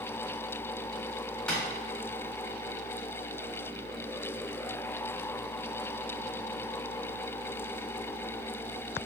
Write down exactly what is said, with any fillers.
(no speech)